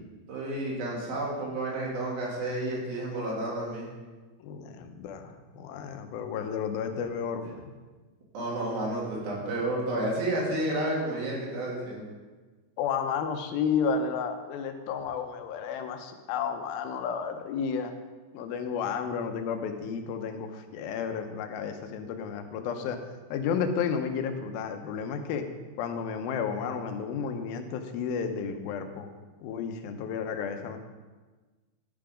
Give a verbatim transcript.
Estoy cansado, poca vaina que tengo que hacer y estoy embolatado también. Mierda. Bueno, pero ¿cuál de los dos es peor, pues? No, no, mano, tú estás peor todavía. Sigue así grave como ayer que estabas diciendo. O a mano sí, vale, la- el estómago me duele demasiado, mano, la barriga. No tengo hambre, no tengo apetito, tengo fiebre, la cabeza siento que me va a explotar. O sea, aquí donde estoy no me quiere explotar. El problema es que cuando me muevo, mano, cuando hago un movimiento así de, del cuerpo, uy, siento que la cabeza